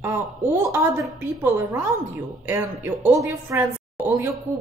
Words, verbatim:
uh, all other people around you and your, all your friends, all your